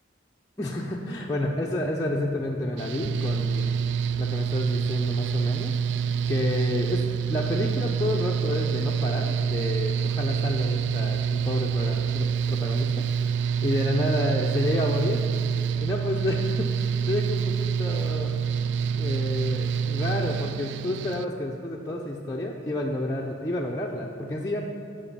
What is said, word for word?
Bueno, esa, esa recientemente me la vi con lo que me estás diciendo más o menos. Que es, la película todo el rato es de no parar, de ojalá salga esta pobre progra- pro- protagonista. Y de la nada se llega a morir. Y no, pues te deja un poquito eh, raro, porque tú esperabas que después de toda esa historia iba a lograr, iba a lograrla. Porque en sí ya